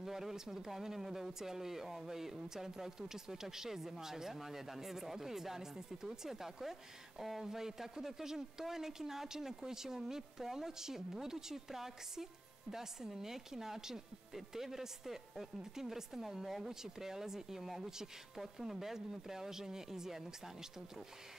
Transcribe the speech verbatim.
Zaboravili smo da pomenemo da u cijelom projektu učestvuje čak šest zemalja Evrope, jedanaest institucija, tako je. Tako da, kažem, to je neki način na koji ćemo mi pomoći budućoj praksi da se na neki način tim vrstama omogući prelazi i omogući potpuno bezbedno prelaženje iz jednog staništa u drugo.